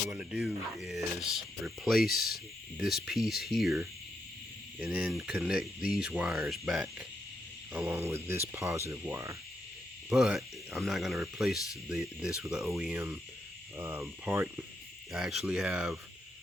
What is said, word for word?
What I'm going to do is replace this piece here and then connect these wires back along with this positive wire. But I'm not going to replace the, this with an O E M um, part. I actually have